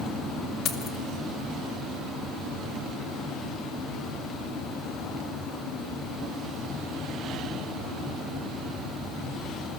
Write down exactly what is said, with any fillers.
(no speech)